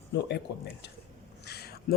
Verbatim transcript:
no equipment.